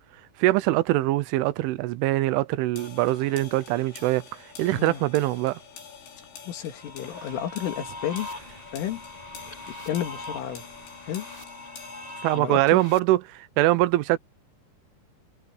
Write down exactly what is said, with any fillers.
فيها بس القطر الروسي، القطر الاسباني، القطر البرازيلي اللي انت قلت عليه من شويه. ايه الاختلاف ما بينهم بقى؟ بص يا سيدي، القطر الاسباني فاهم بيتكلم بسرعه قوي. حلو. اما فاهمك، غالبا القطر برضو غالبا برضو بيشكل